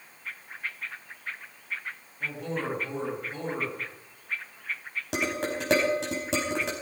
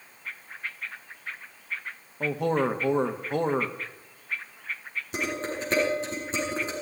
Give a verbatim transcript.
Oh, horror, horror, horror.